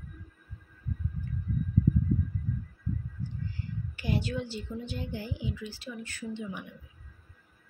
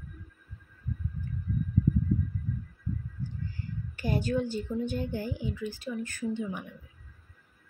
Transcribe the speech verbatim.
Casual যে কোনো জায়গায় এই ড্রেসটি অনেক সুন্দর মানাবে।